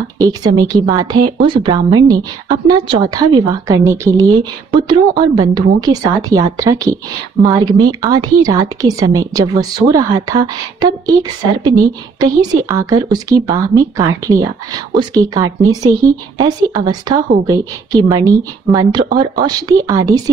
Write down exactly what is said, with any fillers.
एक समय की बात है, उस ब्राह्मण ने अपना चौथा विवाह करने के लिए पुत्रों और बंधुओं के साथ यात्रा की। मार्ग में आधी रात के समय जब वह सो रहा था, तब एक सर्प ने कहीं से आकर उसकी बाह में काट लिया। उसके काटने से ही ऐसी अवस्था हो गई कि मणि, मंत्र और औषधि आदि से